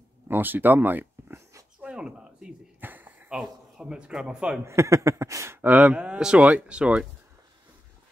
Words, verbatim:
Nicely done, mate. What's Ray on about? It's easy. Oh, I meant to grab my phone. um, uh, it's alright, it's alright.